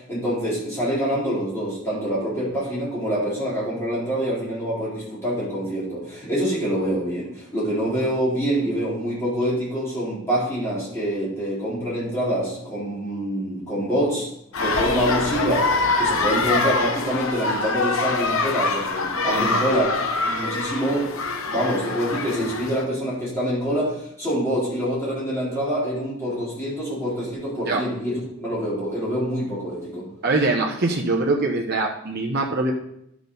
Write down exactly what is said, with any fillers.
Entonces sale ganando los dos, tanto la propia página como la persona que ha comprado la entrada y al final no va a poder disfrutar del concierto. Eso sí que lo veo bien. Lo que no veo bien y veo muy poco ético son páginas que te compran entradas con, con bots de forma masiva, que se pueden comprar prácticamente la mitad del estadio entera, a cola, muchísimo. Vamos, te puedo decir que seis mil de las personas que están en cola son bots y luego te revenden la entrada en un por doscientos o por trescientos por cien y eso no lo veo, lo veo muy poco ético. A ver, además que si yo creo que desde la misma propia